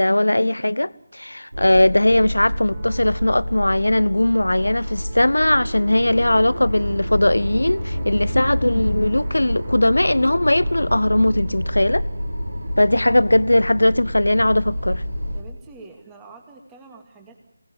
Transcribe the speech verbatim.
ولا اي حاجه. ده هي مش عارفه متصله في نقط معينه، نجوم معينه في السماء، عشان هي ليها علاقه بالفضائيين اللي ساعدوا الملوك القدماء ان هم يبنوا الاهرامات. انت متخيله؟ فدي حاجه بجد لحد دلوقتي مخلياني اقعد افكر. يا بنتي احنا لو قعدنا نتكلم عن حاجات